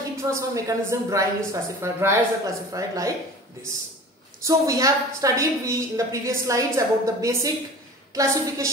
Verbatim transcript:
heat transfer mechanism, drying is classified, dryers are classified like this. So we have studied we in the previous slides about the basic classification